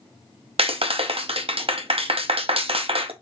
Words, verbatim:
(no speech)